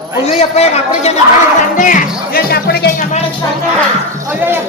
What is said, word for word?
ஐயோ எப்ப எங்க அப்படிக்கு எங்க மேல வந்தே எங்க அப்படிக்கு எங்க மேல வந்தே ஐயோ